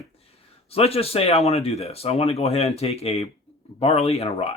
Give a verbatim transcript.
So let's just say I want to do this. I want to go ahead and take a barley and a rye.